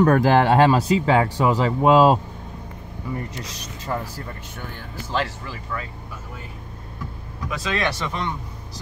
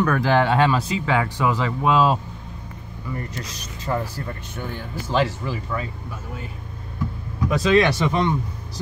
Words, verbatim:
remember that I had my seat back, so I was like, well, let me just try to see if I can show you. This light is really bright, by the way. But so yeah, so if I'm